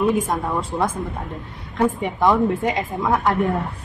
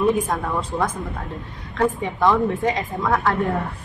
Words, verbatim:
Lalu di Santa Ursula sempat ada, kan setiap tahun biasanya S M A ada